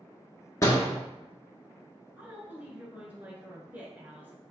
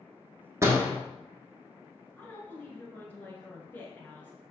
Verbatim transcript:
I don't believe you're going to like her a bit, Alice.